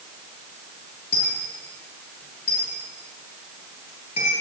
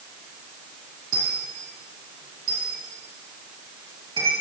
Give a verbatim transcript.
(no speech)